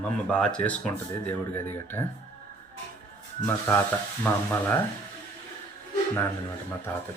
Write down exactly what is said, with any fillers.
అమ్మ బాగా చేసుకుంటుంది దేవుడి గది గట్ట. మా తాత మా అమ్మల నాన్న అనమాట, మా తాత